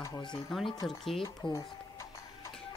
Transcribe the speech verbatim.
حوزه نان ترکی پخت.